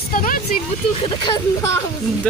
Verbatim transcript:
Становится и бутылка такая на